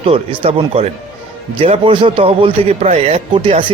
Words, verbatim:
স্থাপন করেন। জেলা পরিষদ তহবিল থেকে প্রায় এক কোটি আশি